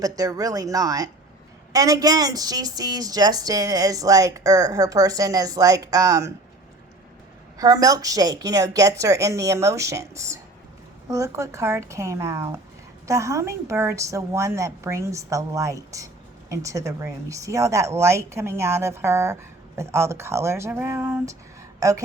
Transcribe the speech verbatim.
but they're really not. And again, she sees Justin as like, or her person as like, um, her milkshake, you know, gets her in the emotions. Look what card came out. The hummingbird's the one that brings the light into the room. You see all that light coming out of her with all the colors around? Okay.